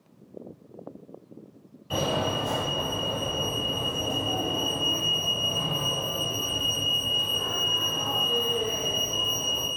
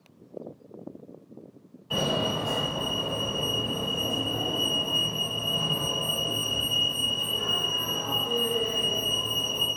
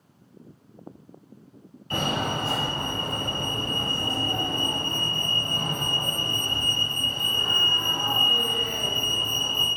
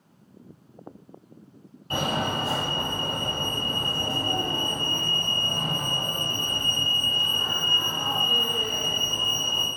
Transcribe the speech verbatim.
(no speech)